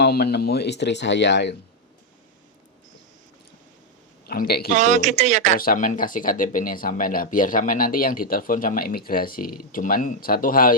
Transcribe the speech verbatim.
mau menemui istri saya. Kan kayak gitu. Oh, gitu ya, Kak. Terus sampean kasih K T P-nya sampean lah. Biar sampean nanti yang ditelepon sama imigrasi. Cuman satu hal